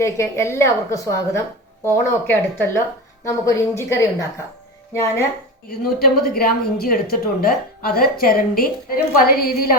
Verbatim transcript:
ലേക്ക് എല്ലാവർക്കും സ്വാഗതം. ഓണമൊക്കെ അടുത്തല്ലോ, നമുക്കൊരു ഇഞ്ചിക്കറി ഉണ്ടാക്കാം. ഞാൻ ഇരുന്നൂറ്റമ്പത് ഗ്രാം ഇഞ്ചി എടുത്തിട്ടുണ്ട്. അത് ചിരണ്ടി പല രീതിയിലാണ്